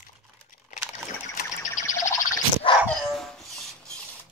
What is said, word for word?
(no speech)